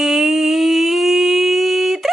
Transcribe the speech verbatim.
Y...